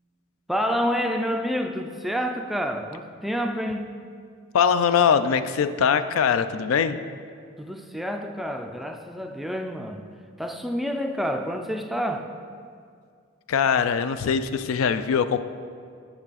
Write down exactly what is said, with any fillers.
Fala, Wendy, meu amigo, tudo certo, cara? Quanto tempo, hein? Fala, Ronaldo, como é que você tá, cara? Tudo bem? Tudo certo, cara, graças a Deus, mano. Tá sumido, hein, cara? Por onde você está? Cara, eu não sei se você já viu,